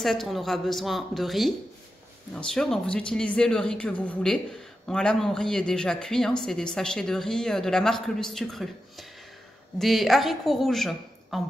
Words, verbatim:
On aura besoin de riz, bien sûr, donc vous utilisez le riz que vous voulez. Bon, là, mon riz est déjà cuit, hein, c'est des sachets de riz de la marque Lustucru. Des haricots rouges en